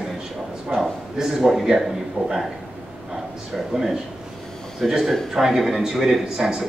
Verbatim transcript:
image of as well. This is what you get when you pull back uh, the spherical image. So just to try and give an intuitive sense of